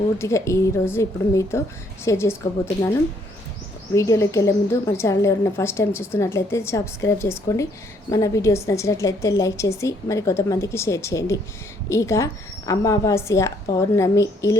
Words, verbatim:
పూర్తిగా ఈరోజు ఇప్పుడు మీతో షేర్ చేసుకోబోతున్నాను. వీడియోలోకి వెళ్ళే ముందు మన ఛానల్ ఎవరైనా ఫస్ట్ టైం చూస్తున్నట్లయితే సబ్స్క్రైబ్ చేసుకోండి. మన వీడియోస్ నచ్చినట్లయితే లైక్ చేసి మరి కొంతమందికి షేర్ చేయండి. ఇక అమావాస్య, పౌర్ణమి ఇలా